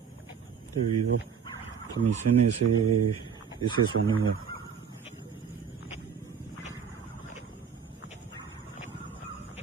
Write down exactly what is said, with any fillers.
Te digo, que me dicen ese, ese sonido.